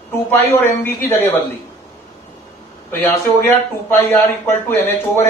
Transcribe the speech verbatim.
to पाई और MV की जगह बदली, तो यहां से हो गया to pi are equal to N H over